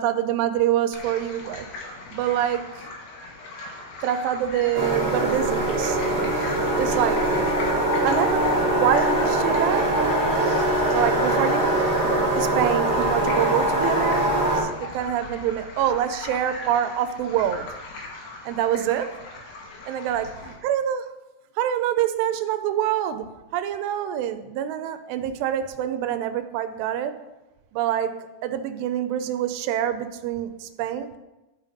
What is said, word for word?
Tratado de Madrid was for Uruguay, but like Tratado de Tordesillas is like I never quite understood that. So like before the Spain and Portugal go to the Americas, they kind of have an agreement. Oh, let's share part of the world, and that was it. And they go like, how do you know? How do you know the extension of the world? How do you know it? Da, da, da. And they try to explain it, but I never quite got it. But like at the beginning, Brazil was shared between Spain